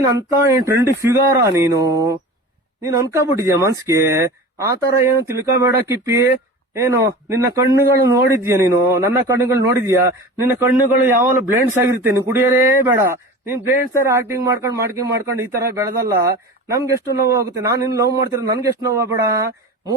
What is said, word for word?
ಅಂತ trendy figure ನೀನು ನೀನ್ ಅನ್ಕೋಬಿಟ್ಟಿದ್ಯಾ ಮನ್ಸ್ಗೆ? ಆತರ ಏನು ತಿಳ್ಕೋಬೇಡ ಕಿಪ್ಪಿ. ಏನು ನಿನ್ನ ಕಣ್ಣುಗಳು ನೋಡಿದ್ಯಾ ನೀನು? ನನ್ನ ಕಣ್ಣುಗಳು ನೋಡಿದ್ಯಾ? ನಿನ್ನ ಕಣ್ಣುಗಳು ಯಾವಾಗಲೂ ಬ್ಲೇಂಡ್ಸ್ ಆಗಿರುತ್ತೆ. ನೀನ್ ಕುಡಿಯೋದೇ ಬೇಡ. ನೀನ್ ಬ್ಲೇಂಡ್ಸ್ ತರ ಆಕ್ಟಿಂಗ್ ಮಾಡ್ಕೊಂಡ್ ಮಾಡ್ಕೊಂಡ್ ಮಾಡ್ಕೊಂಡು ಈ ತರ ಬೆಳೆದಲ್ಲ. ನಮ್ಗೆ ಎಷ್ಟು ನೋವು ಆಗುತ್ತೆ. ನಾನ್ ನಿನ್ ಲವ್ ಮಾಡ್ತಿರೋ ನನ್ಗೆ ಎಷ್ಟು ನೋವು ಬೇಡ.